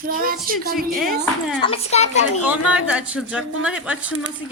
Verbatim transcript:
Küçücük Esra. Ama çıkartamıyorum. Evet, onlar da açılacak. Bunlar hep açılması